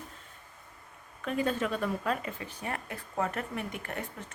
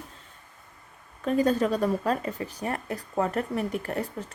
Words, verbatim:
Kan kita sudah ketemukan f(x)-nya x kuadrat min tiga x plus